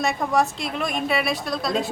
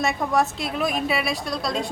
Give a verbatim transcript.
দেখাবো আজকে এগুলো ইন্টারন্যাশনাল কালেকশন।